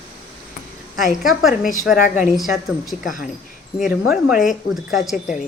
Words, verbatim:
ऐका परमेश्वरा गणेशा तुमची कहाणी. निर्मळ मळे उदकाचे तळे,